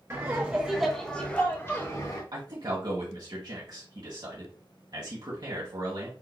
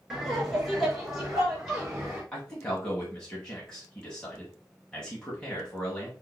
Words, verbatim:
I think I'll go with Mister Jenks, he decided, as he prepared for a lamp